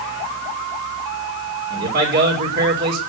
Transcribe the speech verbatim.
And if I go and prepare a place